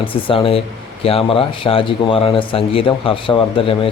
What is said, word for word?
Francis ആണ് camera, Shaji കുമാറാണ് സംഗീതം, ഹർഷവർദ്ധൻ രമേശ്